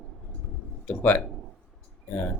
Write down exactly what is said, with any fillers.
tempat uh,